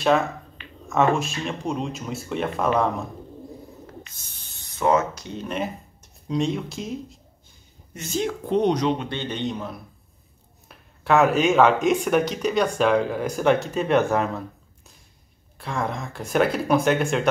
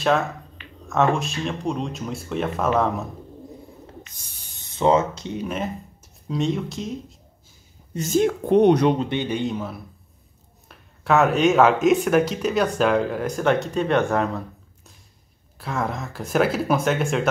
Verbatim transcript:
deixar a roxinha por último, isso que eu ia falar, mano. Só que, né, meio que zicou o jogo dele aí, mano. Cara, esse daqui teve azar, esse daqui teve azar, mano. Caraca, será que ele consegue acertar